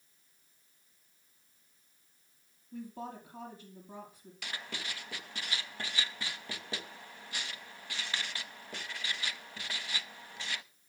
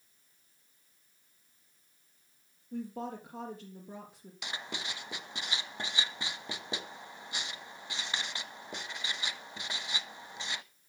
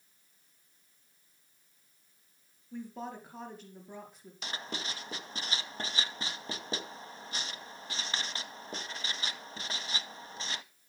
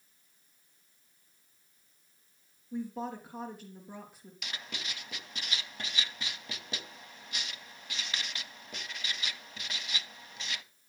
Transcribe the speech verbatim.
We've bought a cottage in the Bronx with...